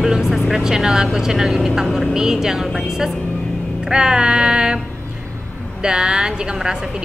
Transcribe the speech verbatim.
Belum subscribe channel aku, channel Yunita Murni, jangan lupa di subscribe. Dan jika merasa video